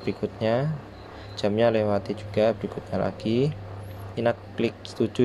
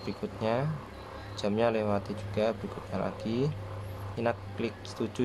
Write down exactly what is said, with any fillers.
berikutnya, jamnya lewati juga berikutnya lagi. Kita klik setuju